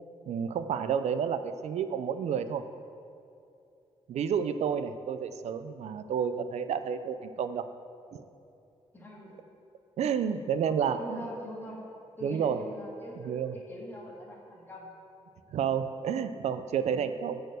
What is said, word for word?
Ừ, không phải đâu, đấy nó là cái suy nghĩ của mỗi người thôi. Ví dụ như tôi này, tôi dậy sớm nhưng mà tôi có thấy đã thấy tôi thành công đâu. Thế nên là Chung thơm, chung thơm. Tôi đúng nghĩ là rồi. chung thơm chứ, Đúng rồi. cái kiểu như ông là đã thành thành công. Không, không, chưa thấy thành công.